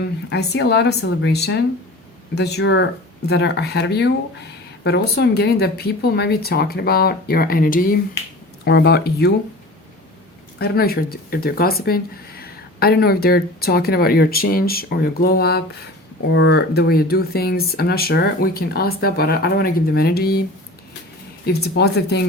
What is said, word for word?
I see a lot of celebration that you're that are ahead of you, but also I'm getting that people might be talking about your energy or about you. I don't know if, you're, if they're gossiping. I don't know if they're talking about your change or your glow up or the way you do things. I'm not sure. We can ask that, but I, I don't want to give them energy. If it's a positive thing,